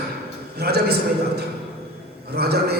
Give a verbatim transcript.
राजा भी समझदार था। राजा ने